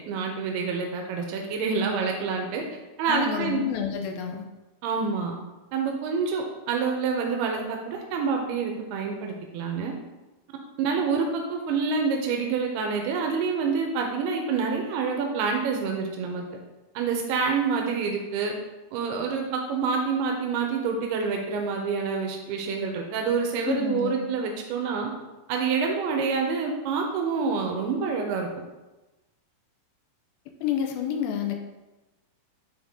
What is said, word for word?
நாட்டு விதைகள் ஏதாவது கிடைச்சா கீரைகள்லாம் வளர்க்கலான்ட்டு. ஆனா அது ஆமா. கூட ரொம்ப நல்லதுதான். ஆமா. நம்ம கொஞ்சம் அளவுல வந்து வளர்த்தா கூட நம்ம அப்படியே எடுத்து பயன்படுத்திக்கலாங்க. அதனால ஒரு பக்கம் ஃபுல்லா இந்த செடிகளுக்கான இது. அதுலயும் வந்து பார்த்தீங்கன்னா, இப்ப நெறைய அழகா பிளான்டர்ஸ் வந்துருச்சு நமக்கு. அந்த ஸ்டாண்ட் மாதிரி இருக்கு. ஒ ஒரு பக்கம் மாத்தி, மாத்தி, மாத்தி தொட்டிகள் வைக்கிற மாதிரியான விஷ் விஷயங்கள் இருக்கு. அது ஒரு செவரு ம்ஹ்ம். ஓரத்துல வச்சுட்டோம்னா, அது இடமும் அடையாது, பார்க்கவும் ரொம்ப அழகா இருக்கும். இப்ப நீங்க சொன்னீங்க. அந்த